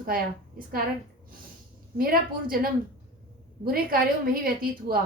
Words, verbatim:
गया। इस कारण मेरा पूर्व जन्म बुरे कार्यों में ही व्यतीत हुआ।